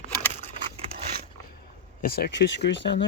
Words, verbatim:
Is there two screws down there?